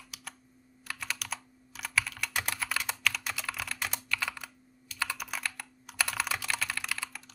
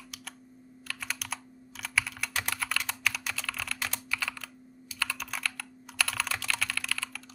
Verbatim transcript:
(no speech)